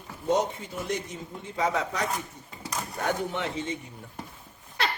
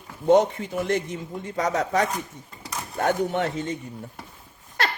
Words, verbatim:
Bon, cuit ton légume pour lui, pas pas cuit. Là, d'où manger légumes.